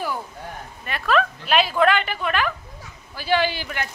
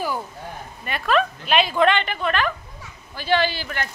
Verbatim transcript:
দেখো লাই ঘোড়াও, এটা ঘোড়াও, ওই যে ওই